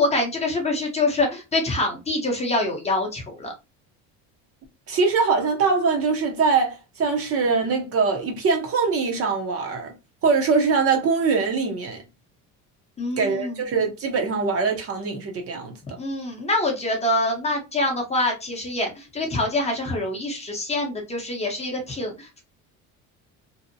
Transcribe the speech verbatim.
我感觉这个是不是就是对场地就是要有要求了？其实好像大部分就是在像是那个一片空地上玩，或者说是像在公园里面，给人就嗯。是基本上玩的场景是这个样子的。嗯，那我觉得那这样的话，其实也这个条件还是很容易实现的，就是也是一个挺